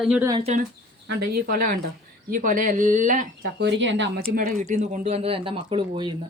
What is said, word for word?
ഇങ്ങോട്ട് കാണിച്ചാണ്. കണ്ടോ ഈ കൊല കണ്ടോ? ഈ കൊലയെല്ലാം ചക്കോരിക്ക് എൻ്റെ അമ്മച്ചിമ്മയുടെ വീട്ടിൽ നിന്ന് കൊണ്ടുവന്നത് എൻ്റെ മക്കൾ പോയി ഇന്ന്.